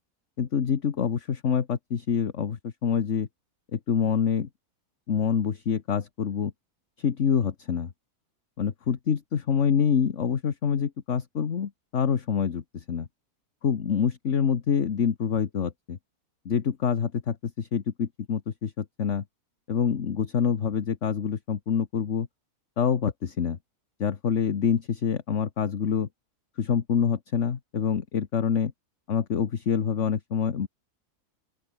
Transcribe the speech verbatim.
কিন্তু যেটুকু অবসর সময় পাচ্ছি সেই অবসর সময় যে একটু মনে মন বসিয়ে কাজ করব, সেটিও হচ্ছে না। মানে ফুর্তির তো সময় নেই, অবসর সময় যে একটু কাজ করব, তারও সময় জুটতেছে না। খুব মুশকিলের মধ্যে দিন প্রবাহিত হচ্ছে। যেটুক কাজ হাতে থাকতেছে সেইটুকুই ঠিকমতো শেষ হচ্ছে না এবং গোছানোভাবে যে কাজগুলো সম্পূর্ণ করব, তাও পারতেছি না। যার ফলে দিন শেষে আমার কাজগুলো সুসম্পূর্ণ হচ্ছে না এবং এর কারণে আমাকে অফিসিয়াল ভাবে অনেক সময়